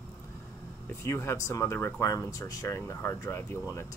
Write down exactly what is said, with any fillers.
If you have some other requirements for sharing the hard drive, you'll want to